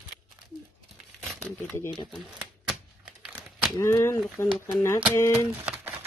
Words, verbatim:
Nanti dijadikan. Yan, buksan-buksan natin.